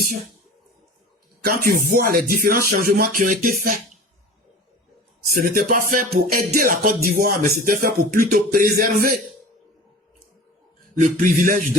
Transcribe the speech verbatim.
Quand tu vois les différents changements qui ont été faits, ce n'était pas fait pour aider la Côte d'Ivoire, mais c'était fait pour plutôt préserver le privilège de